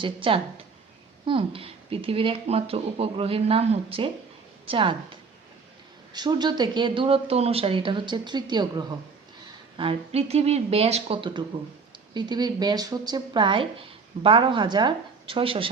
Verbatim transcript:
চাঁদ। হুম পৃথিবীর একমাত্র উপগ্রহের নাম হচ্ছে চাঁদ। সূর্য থেকে দূরত্ব অনুসারে এটা হচ্ছে তৃতীয় গ্রহ। আর পৃথিবীর ব্যাস কতটুকু? পৃথিবীর ব্যাস হচ্ছে প্রায় বারো হাজার ছয়শো